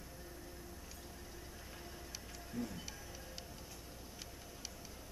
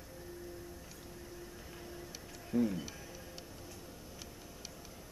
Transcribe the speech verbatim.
Hmm.